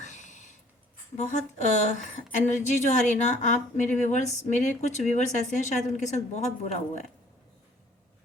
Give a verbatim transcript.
बहुत एनर्जी जो आ रही है ना, आप मेरे व्यूवर्स, मेरे कुछ व्यूवर्स ऐसे हैं शायद उनके साथ बहुत बुरा हुआ है,